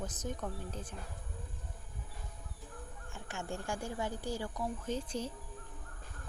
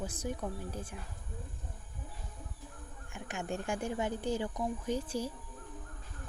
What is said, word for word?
অবশ্যই কমেন্টে জানাও। আর কাদের কাদের বাড়িতে এরকম হয়েছে